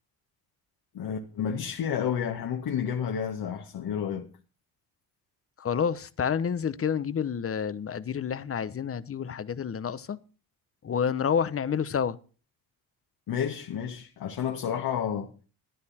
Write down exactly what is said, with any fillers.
آه، ماليش فيها قوي يعني، احنا ممكن نجيبها جاهزة احسن، ايه رأيك؟ خلاص تعالى ننزل كده نجيب ال- المقادير اللي احنا عايزينها دي والحاجات اللي ناقصة، ونروح نعمله سوا. ماشي ماشي، عشان انا بصراحة